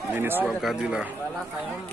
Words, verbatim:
Ini suap gadila.